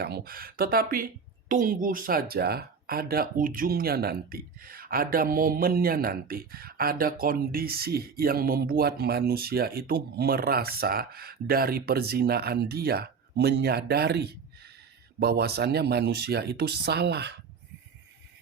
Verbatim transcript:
kamu. Tetapi tunggu saja, ada ujungnya nanti. Ada momennya nanti. Ada kondisi yang membuat manusia itu merasa dari perzinaan dia, menyadari bahwasannya manusia itu salah.